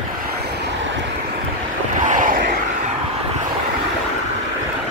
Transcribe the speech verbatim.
(no speech)